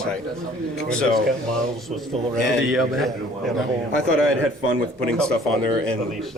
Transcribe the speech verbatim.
Right. So models was still around. And I thought I had had fun with putting stuff on there, and